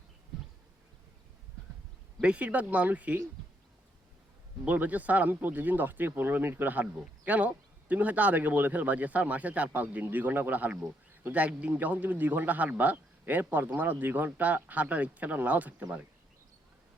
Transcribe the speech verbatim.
বেশিরভাগ মানুষই বলবে যে স্যার আমি প্রতিদিন দশ থেকে পনেরো মিনিট করে হাঁটবো। কেন? তুমি হয়তো আবেগে বলে ফেলবা যে স্যার মাসে চার পাঁচ দিন দুই ঘন্টা করে হাঁটবো, কিন্তু একদিন যখন তুমি দুই ঘন্টা হাঁটবা এরপর তোমার দুই ঘন্টা হাঁটার ইচ্ছাটা নাও থাকতে পারে।